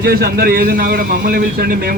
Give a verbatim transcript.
చేసి అందరూ ఏదైనా కూడా మమ్మల్ని పిలిచండి, మేము